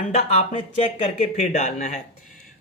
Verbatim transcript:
अंडा आपने चेक करके फिर डालना है।